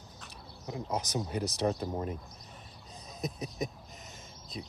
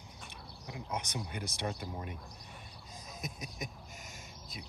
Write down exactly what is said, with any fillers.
What an awesome way to start the morning.